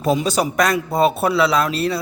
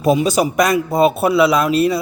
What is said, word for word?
ผมผสมแป้งพอข้นราวๆนี้นะ